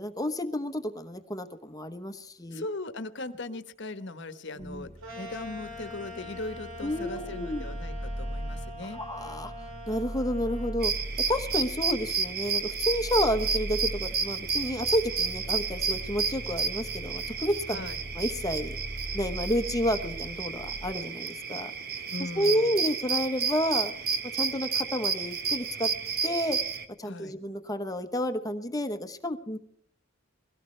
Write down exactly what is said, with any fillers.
なんか温泉の素とかのね、粉とかもありますし。そう、あの、簡単に使えるのもあるし、あの、うん。値段も手頃で色々うと探せるのではーん。ないかと思いますね。はあ、なるほどなるほど。え、確かにそうですよね。なんか普通にシャワー浴びてるだけとかって、まあ、別に暑い時になんか浴びたらすごい気持ちよくはありますけど、ま、特別感、はい。ま、一切ない、ま、ルーチンワークみたいなところはあるじゃないですか。うま、そういうーん。意味で捉えれば、ま、ちゃんとなんか肩までゆっくり浸かって、ま、ちゃんとはい。自分の体をいたわる感じで、なんかしかも、ん